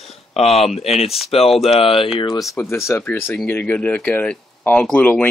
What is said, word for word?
Um, and it's spelled, uh, here, let's put this up here so you can get a good look at it. I'll include a link